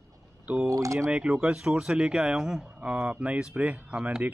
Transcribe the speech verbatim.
तो ये मैं एक लोकल स्टोर से लेके आया हूँ अपना ये स्प्रे। हमें देख